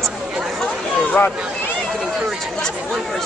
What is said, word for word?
And I hope that Rob, you can encourage at least one person.